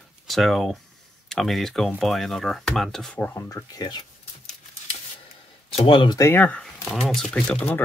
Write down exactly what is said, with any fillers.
So I may need to go and buy another Manta four hundred kit. So while I was there, I also picked up another